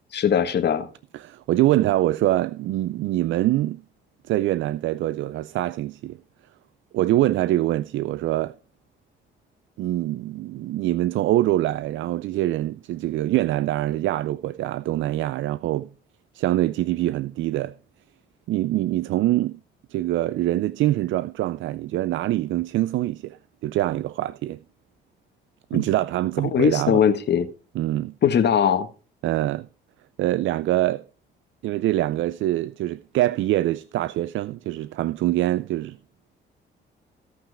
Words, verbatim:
是的，是的。我就问他，我说你你们在越南待多久？他说仨星期。我就问他这个问题，我说，嗯，你们从欧洲来，然后这些人，这这个越南当然是亚洲国家，东南亚，然后相对 G D P 很低的，你你你从这个人的精神状状态，你觉得哪里更轻松一些？就这样一个话题，你知道他们怎么回答吗？的问题，嗯，不知道。嗯，呃，两个，因为这两个是就是 gap year 的大学生，就是他们中间就是